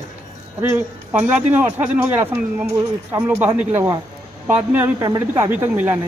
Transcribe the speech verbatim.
अभी पंद्रह दिन अठारह दिन हो गया राशन हम लोग बाहर निकले हुआ, बाद में अभी पेमेंट भी तो अभी तक मिला नहीं।